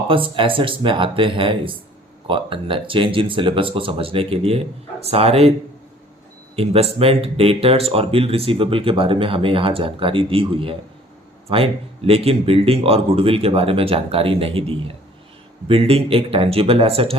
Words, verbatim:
वापस एसेट्स में आते हैं इस चेंज इन सिलेबस को समझने के लिए। सारे इन्वेस्टमेंट, डेटर्स और बिल रिसीवेबल के बारे में हमें यहाँ जानकारी दी हुई है, फाइन, लेकिन बिल्डिंग और गुडविल के बारे में जानकारी नहीं दी है। बिल्डिंग एक टेंजिबल एसेट है